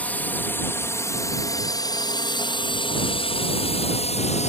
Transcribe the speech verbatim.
(no speech)